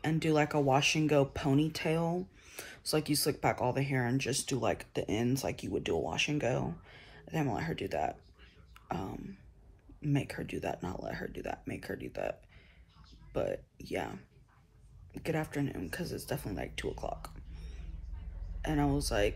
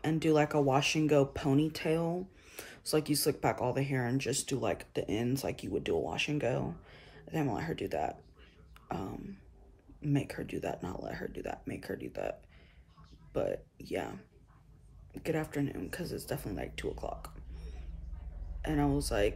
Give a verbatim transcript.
and do like a wash and go ponytail. So like you slick back all the hair and just do like the ends like you would do a wash and go. And then I'm gonna let her do that. Um, make her do that, not let her do that. Make her do that. But yeah, good afternoon, because it's definitely like two o'clock. And I was like,